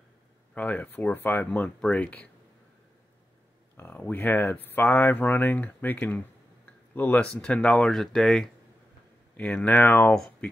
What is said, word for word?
probably a four or five month break. Uh, we had five running, making a little less than ten dollars a day. And now,